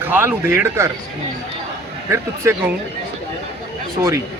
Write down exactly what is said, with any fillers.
खाल उधेड़ कर फिर तुझसे कहूँ सॉरी।